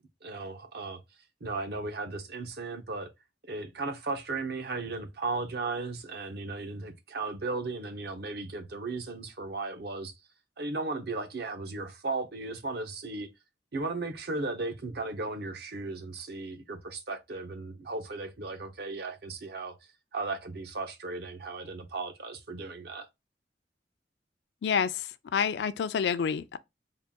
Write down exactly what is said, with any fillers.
You know, uh, "No, I know we had this incident, but it kind of frustrated me how you didn't apologize and, you know, you didn't take accountability," and then, you know, maybe give the reasons for why it was. And you don't wanna be like, "Yeah, it was your fault," but you just wanna see you wanna make sure that they can kinda go in your shoes and see your perspective, and hopefully they can be like, "Okay, yeah, I can see how how that could be frustrating, how I didn't apologize for doing that." Yes, I I totally agree.